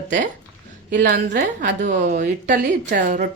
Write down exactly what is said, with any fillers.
ಇಲ್ಲಾಂದರೆ ಅದು ಹಿಟ್ಟಲ್ಲಿ ಚ ರೊಟ್ಟಿ